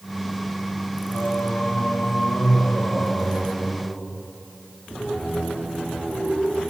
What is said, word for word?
(no speech)